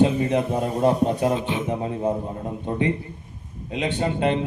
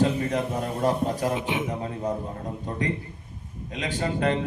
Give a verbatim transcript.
social media ద్వారా కూడా ప్రచారం చేద్దామని వారు అనడంతో ఎలక్షన్ టైం